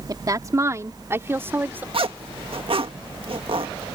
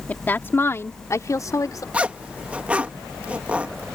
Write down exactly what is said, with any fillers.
If that's mine, I feel so exhausted.